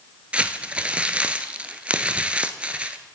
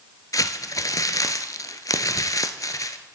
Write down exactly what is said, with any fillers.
(no speech)